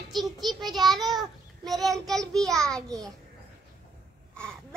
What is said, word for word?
चिंची पे जा रहे हो, मेरे अंकल भी आ गए।